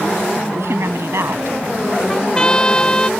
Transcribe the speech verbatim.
You can remedy that.